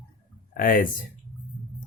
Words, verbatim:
Ez